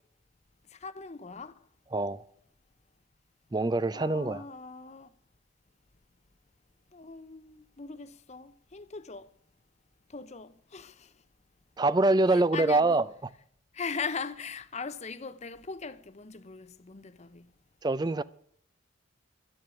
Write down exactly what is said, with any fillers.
사는 거야? 어, 뭔가를 사는 거야. 아, 음, 모르겠어. 힌트 줘. 더 줘. 답을 알려달라고 아니야, 뭐. 그래라. 알았어. 이거 내가 포기할게. 뭔지 모르겠어. 뭔데 답이? 저승사.